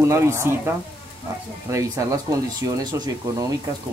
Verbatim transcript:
Una visita a revisar las condiciones socioeconómicas.